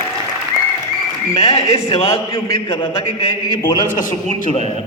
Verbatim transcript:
मैं इस जवाब की उम्मीद कर रहा था कि कहेंगे कि बॉलर्स का सुकून चुराया।